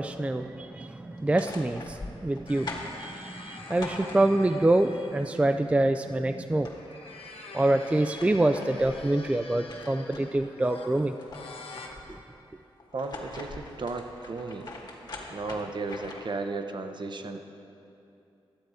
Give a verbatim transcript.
personal destinies with you. I should probably go and strategize my next move, or at least rewatch the documentary about competitive dog grooming. Competitive dog grooming. Now there is a career transition